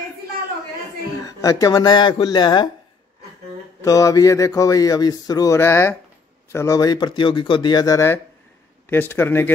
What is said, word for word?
क्या नया खुल लिया है। तो अभी ये देखो भाई, अभी शुरू हो रहा है। चलो भाई, प्रतियोगी को दिया जा रहा है टेस्ट करने के